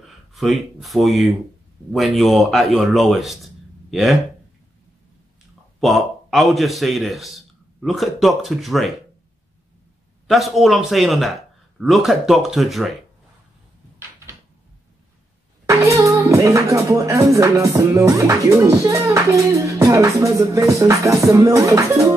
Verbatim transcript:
for, for you when you're at your lowest. Yeah? But I'll just say this. Look at Doctor Dre. That's all I'm saying on that. Look at Doctor Dre. Made a couple M's and lost some milk for you. Paris reservations, got some milk for two.